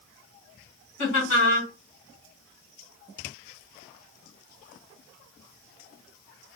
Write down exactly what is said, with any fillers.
(no speech)